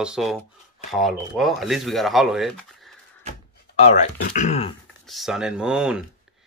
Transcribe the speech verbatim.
Also hollow. Well, at least we got a hollow head. All right. Sun and Moon.